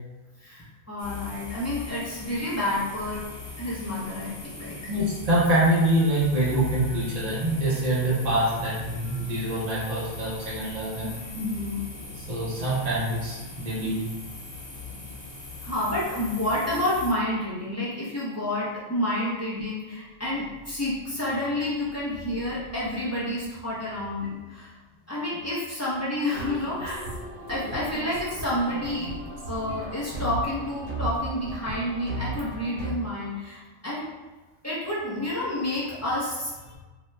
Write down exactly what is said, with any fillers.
All right. I mean, it's really bad for his mother, I feel like. Yes, some family be like very open to each other. They share their past that mm, these were my first love, second love, and so some families they be Huh, but what about mind reading? Like, if you got mind reading and see, suddenly you can hear everybody's thought around you. I mean, if somebody, you know, I, I feel like if somebody uh, is talking to talking behind me, I could read his mind, and it would, you know, make us